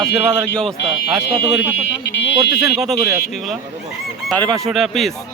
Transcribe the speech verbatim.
আজকের বাজারে কি অবস্থা? হাঁস কত করে বিক্রি করতেছেন? কত করে আজকে এগুলো? সাড়ে পাঁচশো টাকা পিস।